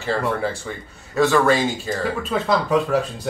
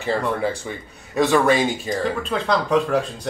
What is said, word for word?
Karen well, for next week. It was a rainy Karen. We put too much time in post-production.